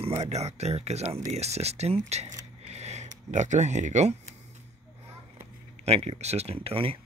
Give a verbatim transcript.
my doctor because I'm the assistant. Doctor, here you go. Thank you, Assistant Tony.